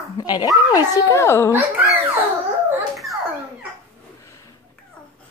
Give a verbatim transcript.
I don't know, where'd she go?